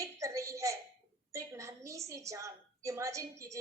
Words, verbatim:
कर रही है। तो एक नन्ही सी जान, इमेजिन कीजिए